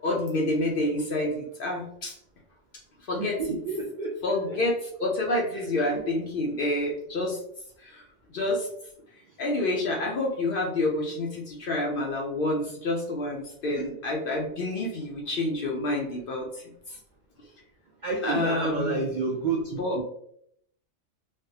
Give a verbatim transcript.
all the mede mede inside it. Ah, forget it. Forget whatever it is you are thinking. Eh, just, just. Anyway, Sha, I hope you have the opportunity to try Amala once, just once. Then I, I believe you will change your mind about it. I think that Amala Um, is your go-to but food.